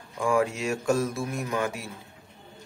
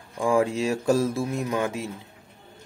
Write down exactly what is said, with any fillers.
और ये कल्दुमी मादीन।